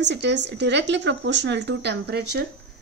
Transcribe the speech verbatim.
it is directly proportional to temperature.